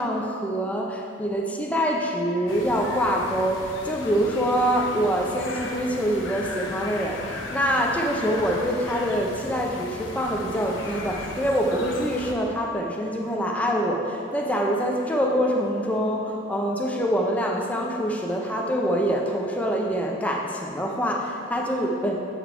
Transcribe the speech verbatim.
和你的期待值要挂钩。就比如说我先去追求一个喜欢的人，那这个时候我对他的期待值是放的比较低的，因为我不会预设他本身就会来爱我。那假如在这个过程中，嗯，就是我们两个相处，使得他对我也投射了一点感情的话，他就呃